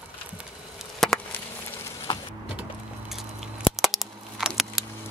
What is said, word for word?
(no speech)